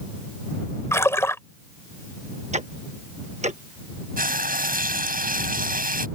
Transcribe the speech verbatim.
(no speech)